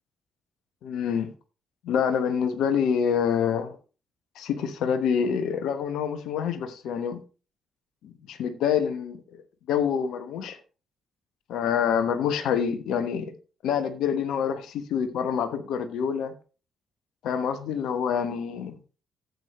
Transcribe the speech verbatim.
مم. لا انا بالنسبه لي آه، السيتي السنه دي رغم ان هو موسم وحش، بس يعني مش متضايق لان جو مرموش. آه، مرموش هي يعني نقله كبيره ليه ان هو يروح السيتي ويتمرن مع بيب جوارديولا. فاهم قصدي اللي هو يعني